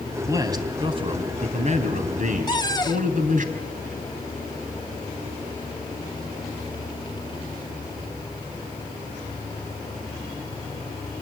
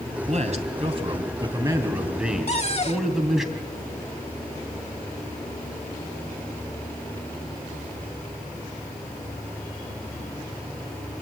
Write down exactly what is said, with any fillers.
Last, Guthrum, the commander of the Danes, ordered the mission.